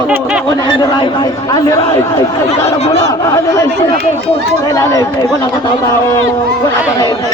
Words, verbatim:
Wala ang right, ang right, ang bola, ang right, wala ka tao, wala ka rin.